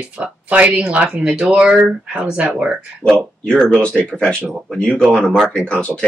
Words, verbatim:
fighting, locking the door? How does that work? Well, you're a real estate professional. When you go on a marketing consultation,